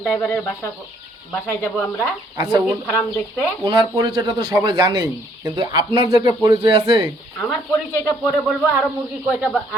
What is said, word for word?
ড্রাইভারের বাসা বাসায় যাব আমরা আচ্ছা ফার্ম দেখতে। ওনার পরিচয়টা তো সবাই জানেই, কিন্তু আপনার যে একটা পরিচয় আছে। আমার পরিচয়টা পরে বলবো, আরো মুরগি কয়টা